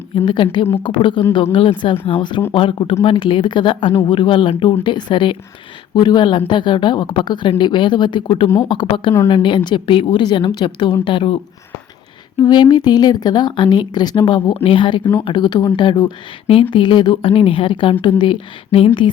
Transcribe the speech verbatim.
ఎందుకంటే ముక్కు పుడకను దొంగలించాల్సిన అవసరం వాడి కుటుంబానికి లేదు కదా అని ఊరి వాళ్ళు అంటూ ఉంటే, సరే ఊరి వాళ్ళంతా కూడా ఒక పక్కకు రండి, వేదవతి కుటుంబం ఒక పక్కన ఉండండి అని చెప్పి ఊరి జనం చెప్తూ ఉంటారు. నువ్వేమీ తీయలేదు కదా అని కృష్ణబాబు నిహారికను అడుగుతూ ఉంటాడు. నేను తీయలేదు అని నిహారిక అంటుంది. నేను తీ